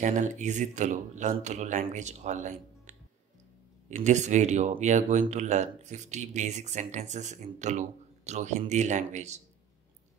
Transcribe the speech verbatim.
channel Easy Tulu, Learn Tulu language online. In this video, we are going to learn fifty basic sentences in Tulu through Hindi language.